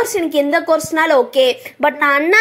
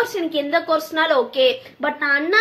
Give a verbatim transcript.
எனக்கு எந்த கோர்ஸ்னாலும் okay, but நான் அண்ணா